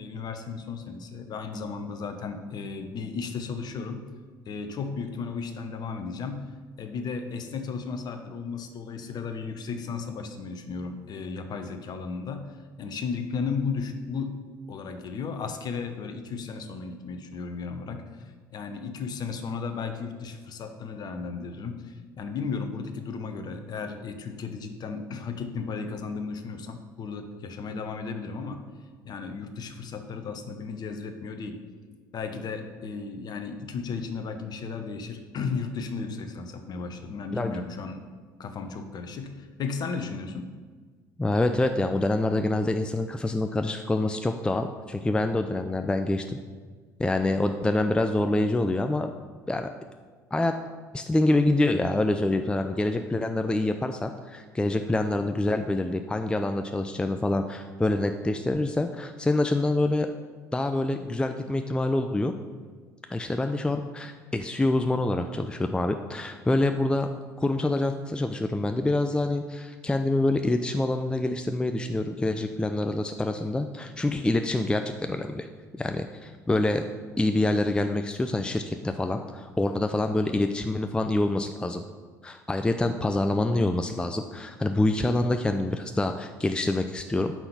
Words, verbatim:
Üniversitenin son senesi ve aynı zamanda zaten e, bir işte çalışıyorum. E, çok büyük ihtimalle bu işten devam edeceğim. E, bir de esnek çalışma saatleri olması dolayısıyla da bir yüksek lisansa başlamayı düşünüyorum e, yapay zeka alanında. Yani şimdilik planım bu, düşün, bu olarak geliyor. Askere böyle iki üç sene sonra gitmeyi düşünüyorum genel olarak. Yani iki üç sene sonra da belki yurt dışı fırsatlarını değerlendiririm. Yani bilmiyorum, buradaki duruma göre eğer e, Türkiye'de cidden hak ettiğim parayı kazandığımı düşünüyorsam burada yaşamaya devam edebilirim ama yani yurt dışı fırsatları da aslında beni cezbetmiyor değil. Belki de e, yani iki üç ay içinde belki bir şeyler değişir. Yurt dışında yüksek lisans yapmaya başladım. Ben Ya, bilmiyorum, şu an kafam çok karışık. Peki sen ne düşünüyorsun? evet evet yani o dönemlerde genelde insanın kafasının karışık olması çok doğal. Çünkü ben de o dönemlerden geçtim. Yani o dönem biraz zorlayıcı oluyor ama yani hayat istediğin gibi gidiyor ya, öyle söyleyeyim sana. Hani gelecek planlarını da iyi yaparsan, gelecek planlarını güzel belirleyip hangi alanda çalışacağını falan böyle netleştirirsen senin açından böyle daha böyle güzel gitme ihtimali oluyor. İşte ben de şu an S E O uzmanı olarak çalışıyorum abi. Böyle burada kurumsal ajansta çalışıyorum ben de. Biraz da hani kendimi böyle iletişim alanında geliştirmeyi düşünüyorum gelecek planlar arası- arasında. Çünkü iletişim gerçekten önemli. Yani böyle iyi bir yerlere gelmek istiyorsan şirkette falan, orada da falan böyle iletişiminin falan iyi olması lazım. Ayrıyeten pazarlamanın iyi olması lazım. Hani bu iki alanda kendimi biraz daha geliştirmek istiyorum.